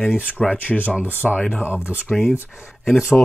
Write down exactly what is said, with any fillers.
any scratches on the side of the screens, and it's also